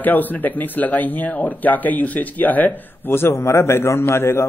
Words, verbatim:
क्या उसने टेक्निक्स लगाई हैं और क्या क्या यूसेज किया है वो सब हमारा बैकग्राउंड में आ जाएगा।